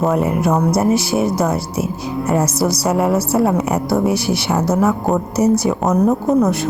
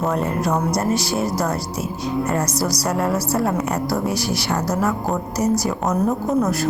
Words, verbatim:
বলেন রমজানের শেষ দশ দিন রাসূল সাল্লাল্লাহু আলাইহি ওয়াসাল্লাম এত বেশি সাধনা করতেন যে অন্য কোনো